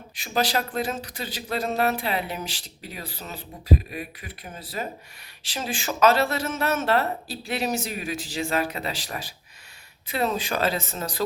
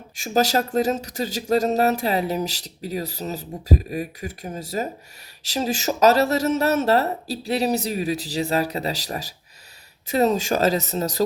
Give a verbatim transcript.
Şu başakların pıtırcıklarından terlemiştik biliyorsunuz bu kürkümüzü. Şimdi şu aralarından da iplerimizi yürüteceğiz arkadaşlar. Tığımı şu arasına sokuyorum.